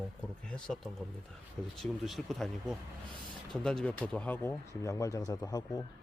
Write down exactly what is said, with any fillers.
그렇게 했었던 겁니다. 그래서 지금도 신고 다니고 전단지 배포도 하고 지금 양말 장사도 하고